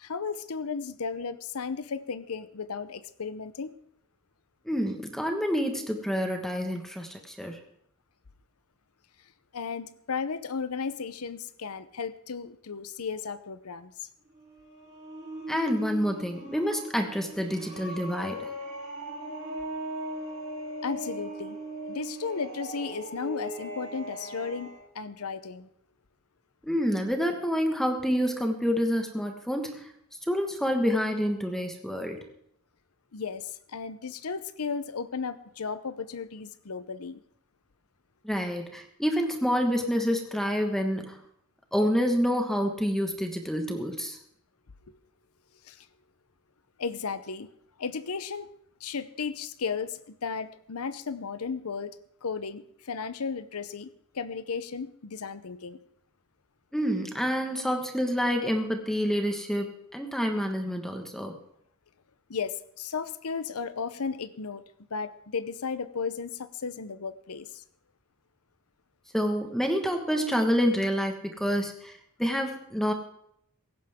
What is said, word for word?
How will students develop scientific thinking without experimenting? Hmm, government needs to prioritize infrastructure. And private organizations can help too through C S R programs. And one more thing, we must address the digital divide. Absolutely. Digital literacy is now as important as reading and writing. Hmm, without knowing how to use computers or smartphones, students fall behind in today's world. Yes, and digital skills open up job opportunities globally. Right. Even small businesses thrive when owners know how to use digital tools. Exactly. Education should teach skills that match the modern world: coding, financial literacy, communication, design thinking. Mm, and soft skills like empathy, leadership, and time management also. Yes, soft skills are often ignored, but they decide a person's success in the workplace. So many toppers struggle in real life because they have not